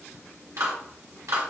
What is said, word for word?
(no speech)